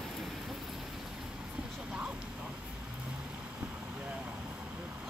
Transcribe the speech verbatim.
Chilled out. Yeah.